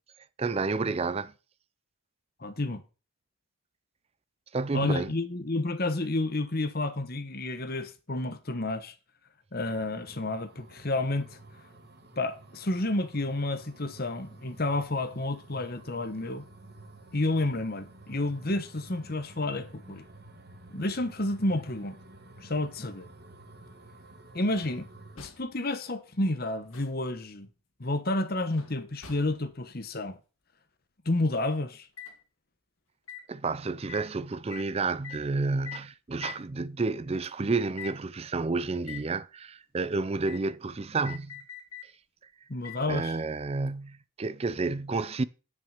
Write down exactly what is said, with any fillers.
Também, obrigada. Ótimo. Está tudo Olha, bem. eu, eu, por acaso eu, eu queria falar contigo e agradeço por me retornares ah, a chamada, porque realmente pá, surgiu-me aqui uma situação em que estava a falar com outro colega de trabalho meu e eu lembrei-me, olha, eu destes assuntos que gosto de falar é com o Rui. Deixa-me fazer-te uma pergunta, gostava de saber. Imagina, se tu tivesse a oportunidade de hoje voltar atrás no tempo e escolher outra profissão, tu mudavas? Epá, se eu tivesse a oportunidade de, de, es- de ter- de escolher a minha profissão hoje em dia, eh, eu mudaria de profissão. Mudavas? Eh, quer, quer dizer, consigo.